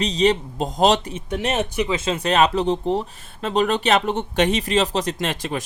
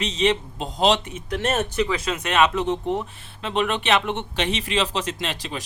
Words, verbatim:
ये बहुत इतने अच्छे क्वेश्चन हैं, आप लोगों को मैं बोल रहा हूँ कि आप लोगों को कहीं फ्री ऑफ कॉस्ट इतने अच्छे क्वेश्चन